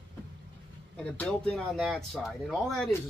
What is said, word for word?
and a built-in on that side. And all that is is